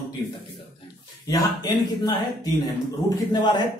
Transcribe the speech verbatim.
तीन तक के करते हैं। यहाँ n कितना है, तीन है, रूट कितने बार है,